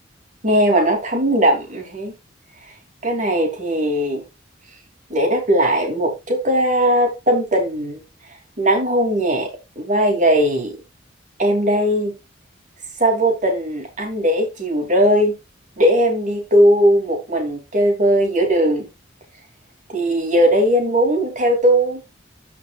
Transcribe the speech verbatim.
Nghe mà nó thấm đậm ha. Cái này thì để đáp lại một chút á, tâm tình, nắng hôn nhẹ, vai gầy, em đây, sao vô tình anh để chiều rơi, để em đi tu một mình chơi vơi giữa đường. Thì giờ đây anh muốn theo tu